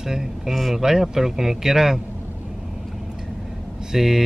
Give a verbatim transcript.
sé cómo nos vaya, pero como quiera, si